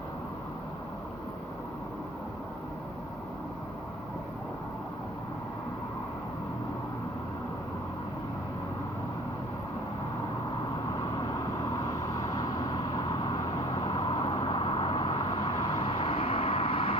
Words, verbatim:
(no speech)